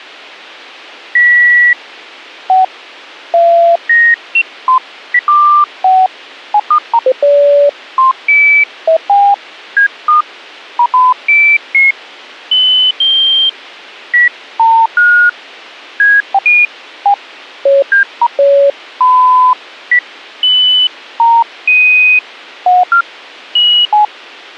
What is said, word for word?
(no speech)